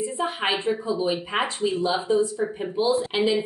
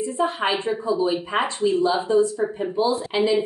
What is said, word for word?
This is a hydrocolloid patch. We love those for pimples. And then